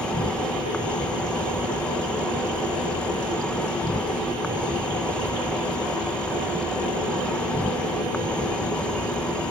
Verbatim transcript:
(no speech)